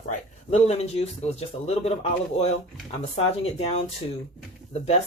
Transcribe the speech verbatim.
right. Little lemon juice. It was just a little bit of olive oil. I'm massaging it down to the best